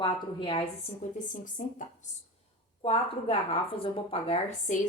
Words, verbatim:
quatro reais e cinquenta e cinco centavos. Quatro garrafas eu vou pagar seis